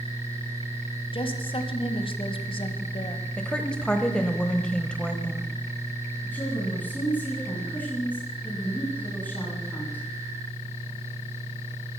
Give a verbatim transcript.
Just such an image those presented there. The curtains parted and a woman came toward them. Children were soon seated on cushions in the neat little shower.